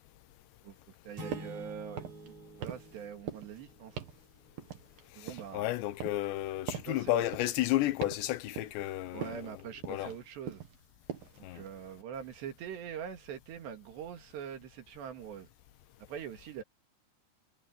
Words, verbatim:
Donc faut que tu ailles ailleurs. Voilà, c'était au moment de la licence. Bon, bah, ouais, donc euh, surtout ne pas rester isolé, quoi. C'est ça qui fait que. Ouais, mais après je voilà. pense à autre chose. Donc, mmh. euh, voilà, mais ça a été, ouais, ça a été ma grosse euh, déception amoureuse. Après, il y a aussi la